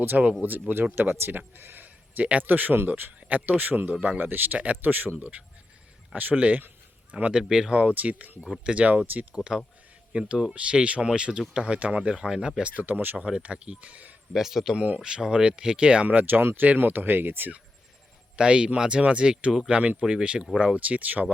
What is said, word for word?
বোঝাবো বুঝে উঠতে পারছি না যে এত সুন্দর এত সুন্দর বাংলাদেশটা, এত সুন্দর। আসলে আমাদের বের হওয়া উচিত, ঘুরতে যাওয়া উচিত কোথাও, কিন্তু সেই সময় সুযোগটা হয়তো আমাদের হয় না। ব্যস্ততম শহরে থাকি, ব্যস্ততম শহরে থেকে আমরা যন্ত্রের মতো হয়ে গেছি। তাই মাঝে মাঝে একটু গ্রামীণ পরিবেশে ঘোরা উচিত সবার।